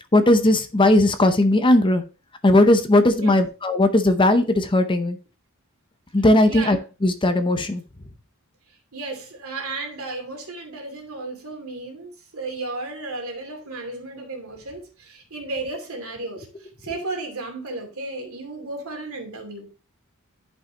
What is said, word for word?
What is this? Why is this causing me anger? And what is what is Yeah. my uh, what is the value that is hurting me? Then I think Yeah. I use that emotion. Yes, uh, and uh, emotional intelligence also means uh, your uh, level of management of emotions in various scenarios. Say, for example, okay, you go for an interview.